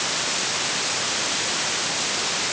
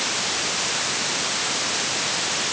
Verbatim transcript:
(no speech)